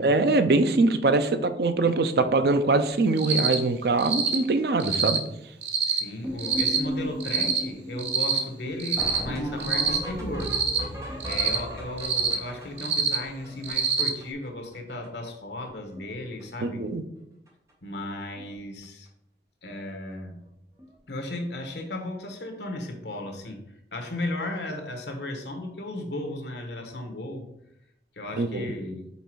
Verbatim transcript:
É bem simples, parece que você tá comprando, pô, você tá pagando quase cem mil reais num carro que não tem nada, sabe? Sim, o- esse modelo Track, eu gosto dele mais na parte exterior. É, eu, eu, eu acho que ele tem um design assim mais esportivo, eu gostei da- das rodas dele, sabe? Uhum. Mas eu achei, achei que a Volks acertou nesse Polo, assim. Acho melhor e- essa versão do que os Gols, né? A geração Gol, que eu acho Uhum. que